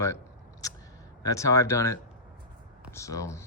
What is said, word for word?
But that's how I've done it. So